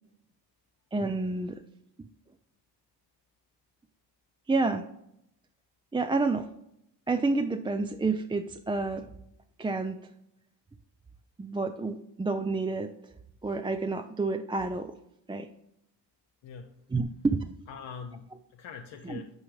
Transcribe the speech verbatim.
And yeah, yeah, I don't know. I think it depends if it's a can't but don't need it or I cannot do it at all, right? Yeah. Um, I kind of took it.